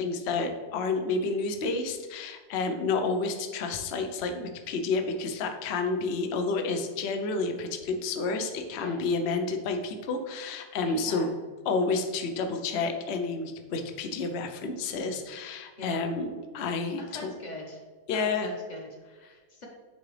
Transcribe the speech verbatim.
things that aren't maybe news-based. Um, not always to trust sites like Wikipedia, because that can be, although it is generally a pretty good source, it can be amended by people. Um, so always to double check any Wikipedia references. Um, I That's good. Yeah. That's good.